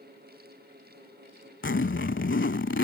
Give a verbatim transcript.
(no speech)